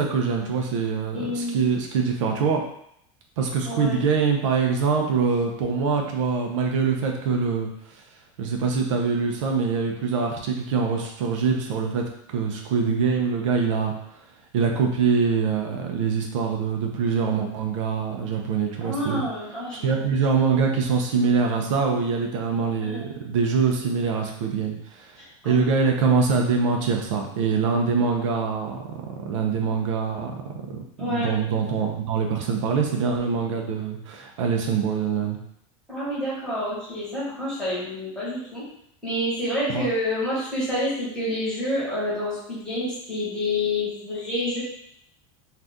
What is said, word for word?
ça que j'aime, tu vois, c'est euh, ce qui est, ce qui est différent, tu vois. Parce que Squid Ouais. Game, par exemple, euh, pour moi, tu vois, malgré le fait que le. Je sais pas si tu avais lu ça, mais il y a eu plusieurs articles qui ont ressurgi sur le fait que Squid Game, le gars, il a, il a copié euh, les histoires de, de plusieurs mangas japonais, tu vois. c'est- Ah, Parce qu'il y a ah, plusieurs mangas qui sont similaires à ça, où il y a littéralement les, des jeux similaires à Squid Game. Et le gars, il a commencé à démentir ça. Et l'un des mangas, l'un des mangas dont, ouais. dont, on- dont les personnes parlaient, c'est bien le manga de Alice in Borderland. Ah oui, d'accord, ok. Ça, par contre, je savais pas du tout. Mais c'est vrai Ouais. que moi, tout ce que je savais, c'est que les jeux euh, dans Squid Game, c'était des vrais jeux.